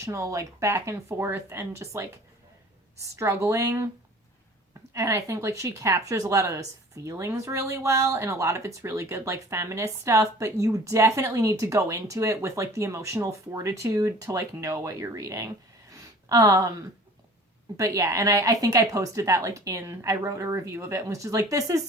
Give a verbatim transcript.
like back and forth and just like struggling. And I think like she captures a lot of those feelings really well, and a lot of it's really good like feminist stuff, but you definitely need to go into it with like the emotional fortitude to like know what you're reading. Um, but yeah, and I, I think I posted that like in, I wrote a review of it and was just like, this is